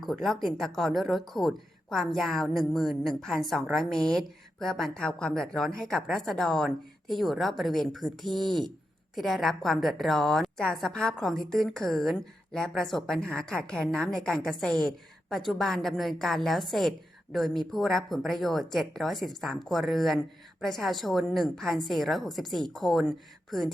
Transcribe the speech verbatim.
ขุดลอกดินตะกอนด้วยรถขุดความยาว หนึ่งหมื่นหนึ่งพันสองร้อย เมตรเพื่อบรรเทาความเดือดร้อนให้กับราษฎรที่อยู่รอบบริเวณพื้นที่ที่ได้รับความเดือดร้อนจากสภาพคลองที่ตื้นเขินและประสบปัญหาขาดแคลนน้ำในการเกษตรปัจจุบันดำเนินการแล้วเสร็จโดยมีผู้รับผลประโยชน์เจ็ดร้อยสี่สิบสามครัวเรือนประชาชน หนึ่งพันสี่ร้อยหกสิบสี่ คนพื้น